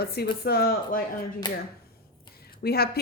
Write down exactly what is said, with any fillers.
Let's see what's the light energy here. We have